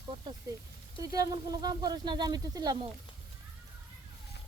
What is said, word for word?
করতেছে। তুই তো এমন কোনো কাম করিস না যে আমি একটু চিল্লামো।